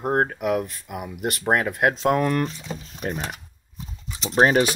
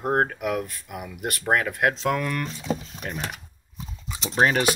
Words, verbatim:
heard of um, this brand of headphone. Wait a minute. What brand is